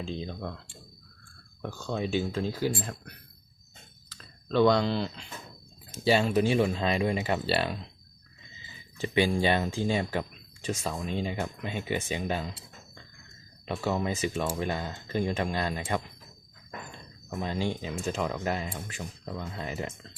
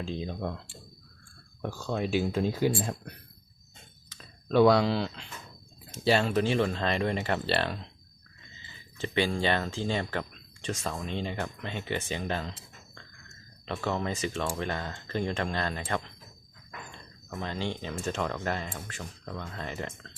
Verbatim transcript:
ดีแล้วก็ค่อยๆดึงตัวนี้ขึ้นนะครับระวังยางตัวนี้หล่นหายด้วยนะครับยางจะเป็นยางที่แนบกับชุดเสานี้นะครับไม่ให้เกิดเสียงดังแล้วก็ไม่สึกหรอเวลาเครื่องยนต์ทำงานนะครับประมาณนี้เนี่ยมันจะถอดออกได้ครับผู้ชมระวังหายด้วย